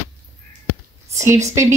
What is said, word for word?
sleeves पे भी